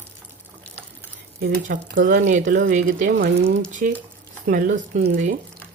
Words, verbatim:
ఇవి చక్కగా నేతిలో వేగితే మంచి స్మెల్ వస్తుంది.